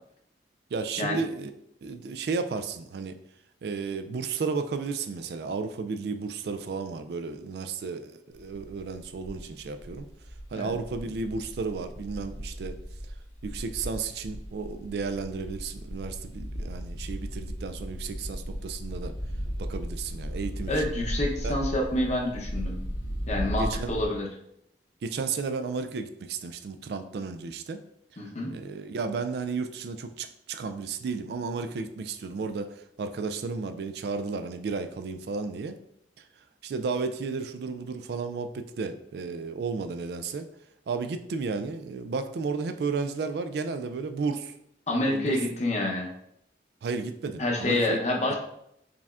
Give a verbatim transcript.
Ya şimdi Yani e, şey yaparsın hani e, burslara bakabilirsin mesela. Avrupa Birliği bursları falan var. Böyle üniversite e, öğrencisi olduğun için şey yapıyorum. Hani evet. Avrupa Birliği bursları var. Bilmem işte yüksek lisans için o değerlendirebilirsin. Üniversite bi- yani şeyi bitirdikten sonra yüksek lisans noktasında da bakabilirsin yani eğitim için. Evet, yüksek Ben lisans yapmayı ben de düşündüm. Yani mantıklı geçen olabilir. geçen sene ben Amerika'ya gitmek istemiştim bu Trump'tan önce işte. Hı hı. Ee, ya ben de hani yurt dışına çok çık- çıkan birisi değilim ama Amerika'ya gitmek istiyordum. Orada arkadaşlarım var, beni çağırdılar hani bir ay kalayım falan diye. İşte davetiyedir şudur budur falan muhabbeti de e, olmadı nedense. Abi gittim yani. E, baktım orada hep öğrenciler var. Genelde böyle burs. Hani Amerika'ya burs. gittin yani. Hayır gitmedim. Her Amerika'ya şeye, her bak, gitmedim.